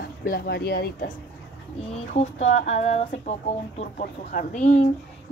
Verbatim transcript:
las variaditas. Y justo ha, ha dado hace poco un tour por su jardín.